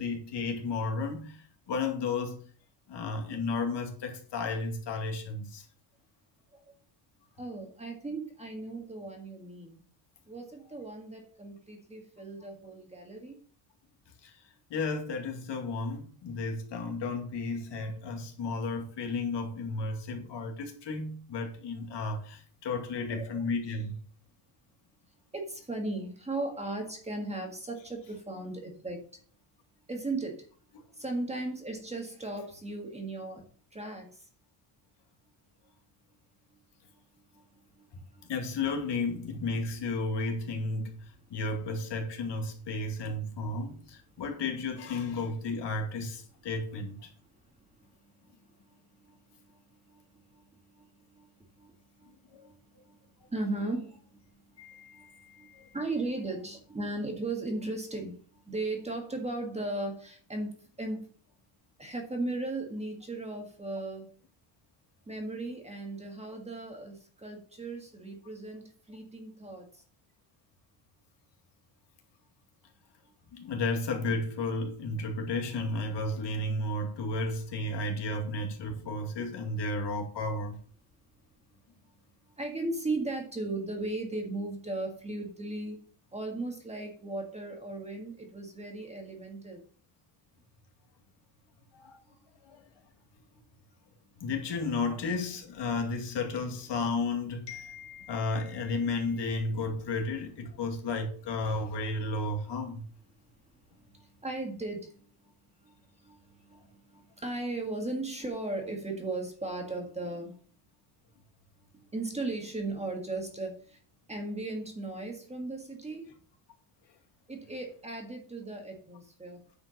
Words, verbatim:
the Tate Modern, one of those uh, enormous textile installations. Oh, I think I know the one you mean. Was it the one that completely filled a whole gallery? Yes, that is the one. This downtown piece had a smaller feeling of immersive artistry, but in a totally different medium. It's funny how art can have such a profound effect, isn't it? Sometimes it just stops you in your tracks. Absolutely, it makes you rethink your perception of space and form. What did you think of the artist's statement? Uh huh. I read it and it was interesting. They talked about the em- em- ephemeral nature of uh, memory and how the sculptures represent fleeting thoughts. That's a beautiful interpretation. I was leaning more towards the idea of natural forces and their raw power. I can see that too, the way they moved uh, fluidly, almost like water or wind. It was very elemental. Did you notice uh, the subtle sound uh, element they incorporated? It was like a very low hum. I did. I wasn't sure if it was part of the installation or just uh, ambient noise from the city. It, it added to the atmosphere.